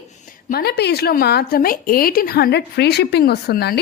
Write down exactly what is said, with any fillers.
మన పేజ్లో మాత్రమే ఎయిటీన్ హండ్రెడ్ ఫ్రీ షిప్పింగ్ వస్తుందండి.